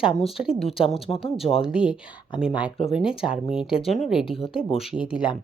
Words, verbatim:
চামচটারই দু চামচ মতন জল দিয়ে আমি মাইক্রোওভেনে চার মিনিটের জন্য রেডি হতে বসিয়ে দিলাম।